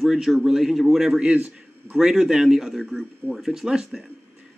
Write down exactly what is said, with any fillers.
average or relationship or whatever is greater than the other group, or if it's less than.